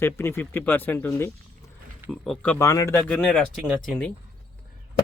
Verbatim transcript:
Stepney fifty percent ఉంది. ఒక్క bonnet దగ్గరనే రస్టింగ్ వచ్చింది.